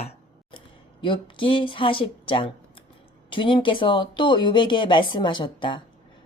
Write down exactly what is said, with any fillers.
욥기 사십 장. 주님께서 또 욥에게 말씀하셨다.